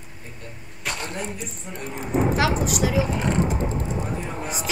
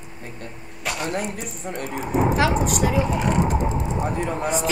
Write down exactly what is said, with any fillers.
Bekle. Önden gidiyorsun sonra ölüyorum. Tam koşuları yok. Hadi yürü onlara bak.